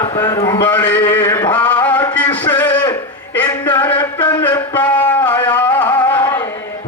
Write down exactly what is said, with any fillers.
बड़े भाग्य से इन रतन पाया,